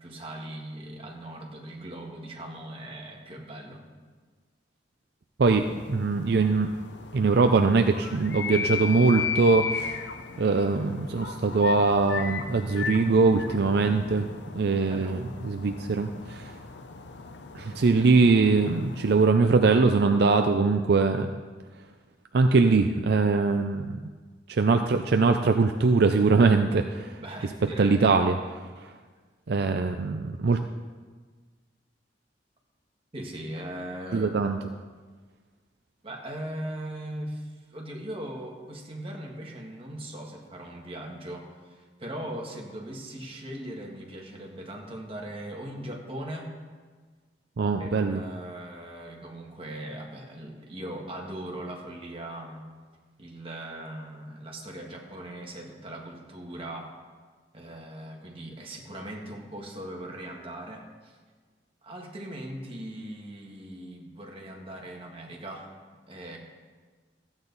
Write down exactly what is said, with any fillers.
più sali al nord del globo, diciamo, è più è bello. Poi mh, io in, in Europa non è che c- ho viaggiato molto, eh, sono stato a, a Zurigo ultimamente, eh, in Svizzera. Sì, lì ci lavora mio fratello, sono andato comunque anche lì. eh, c'è un'altra, c'è un'altra cultura sicuramente Beh, rispetto direi di sì. all'Italia. Eh, molto Sì, sì, da eh, tanto. beh, eh, oddio, io quest'inverno invece non so se farò un viaggio, però se dovessi scegliere mi piacerebbe tanto andare o in Giappone. Oh, Per, bello. eh, comunque, vabbè, l- io adoro la follia, il, eh, la storia giapponese, tutta la cultura, eh, quindi è sicuramente un posto dove vorrei andare. Altrimenti vorrei andare in America. E